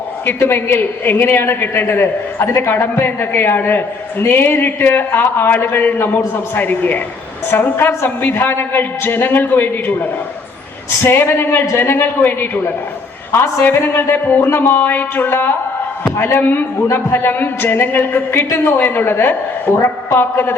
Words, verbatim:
കിട്ടുമെങ്കിൽ എങ്ങനെയാണ് കിട്ടേണ്ടത്, അതിൻ്റെ കടമ്പ എന്തൊക്കെയാണ്, നേരിട്ട് ആ ആളുകൾ നമ്മോട് സംസാരിക്കുകയാണ്. സർക്കാർ സംവിധാനങ്ങൾ ജനങ്ങൾക്ക് വേണ്ടിയിട്ടുള്ളതാണ്, സേവനങ്ങൾ ജനങ്ങൾക്ക് വേണ്ടിയിട്ടുള്ളതാണ്. ആ സേവനങ്ങളുടെ പൂർണ്ണമായിട്ടുള്ള ഫലം, ഗുണഫലം ജനങ്ങൾക്ക് കിട്ടുന്നു എന്നുള്ളത് ഉറപ്പാക്കുന്നത്